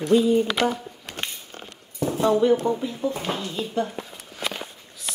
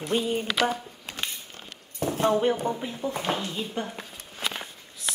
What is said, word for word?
Weed bug, a wheel, a wheel, weed bug.